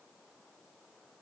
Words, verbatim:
(no speech)